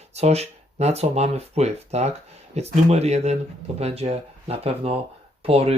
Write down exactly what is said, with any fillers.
coś, na co mamy wpływ, tak? Więc numer jeden to będzie na pewno pory